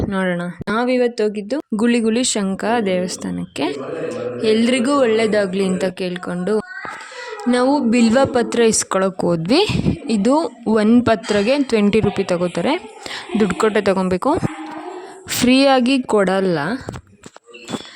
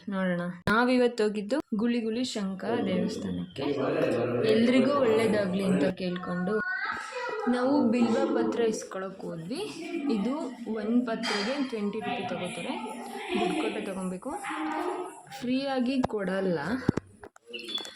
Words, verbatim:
ನೋಡೋಣ. ನಾವಿವತ್ತು ಹೋಗಿದ್ದು ಗುಳಿ ಗುಳಿ ಶಂಕ ದೇವಸ್ಥಾನಕ್ಕೆ. ಎಲ್ರಿಗೂ ಒಳ್ಳೇದಾಗಲಿ ಅಂತ ಕೇಳಿಕೊಂಡು ನಾವು ಬಿಲ್ವ ಪತ್ರ ಇಸ್ಕೊಳಕ್ಕೆ ಹೋದ್ವಿ. ಇದು ಒಂದು ಪತ್ರಗೆ ಟ್ವೆಂಟಿ ರುಪಿ ತಗೋತಾರೆ, ದುಡ್ಡು ಕೊಟ್ಟೆ ತಗೊಬೇಕು, ಫ್ರೀಯಾಗಿ ಕೊಡಲ್ಲ.